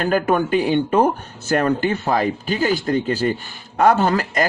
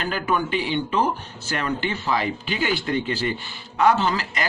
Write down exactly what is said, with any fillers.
Hundred twenty into seventy five, ठीक है, इस तरीके से। अब हमें